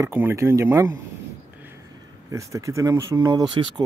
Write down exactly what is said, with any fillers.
como le quieren llamar. Este, aquí tenemos un nodo Cisco